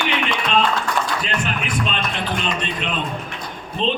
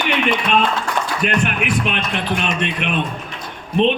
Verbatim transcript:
देखा जैसा इस बात का चुनाव देख रहा हूं।